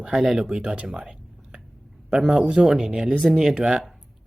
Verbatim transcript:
highlight လုပ်ပေးသွားချင်ပါတယ်ပထမဦးဆုံးအနေနဲ့ listening အတွက်